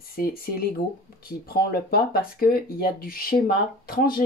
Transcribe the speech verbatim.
c'est Lego qui prend le pas parce qu'il y a du schéma transgénérationnel